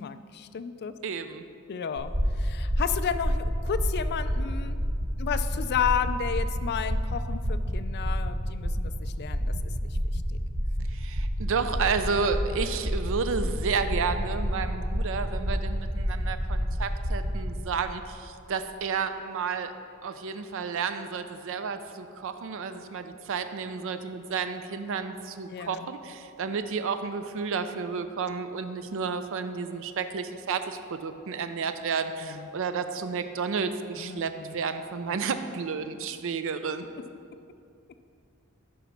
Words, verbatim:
mag. Stimmt das? Eben. Ja. Hast du denn noch kurz jemandem was zu sagen, der jetzt meint, Kochen für Kinder, die müssen das nicht lernen, das ist nicht wichtig? Doch, also ich würde sehr gerne meinem Bruder, wenn wir denn miteinander Kontakt hätten, sagen, dass er mal auf jeden Fall lernen sollte, selber zu kochen, also sich mal die Zeit nehmen sollte, mit seinen Kindern zu ja. kochen, damit die auch ein Gefühl dafür bekommen und nicht nur von diesen schrecklichen Fertigprodukten ernährt werden oder dazu McDonald's geschleppt werden von meiner blöden Schwägerin.